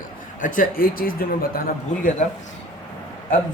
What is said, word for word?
अच्छा एक चीज़ जो मैं बताना भूल गया था, अब